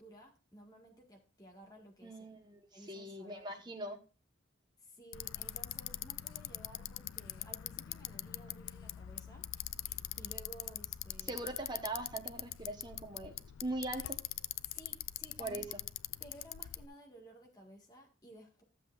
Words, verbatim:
lectura, normalmente te, te agarra lo que es el, Mm, el sí, me sensor. imagino. Sí, entonces no pude llegar porque al principio me dolía horrible la cabeza y luego, este, Seguro te faltaba bastante respiración, como es muy alto, sí, sí, por también, eso. pero era más que nada el dolor de cabeza y después,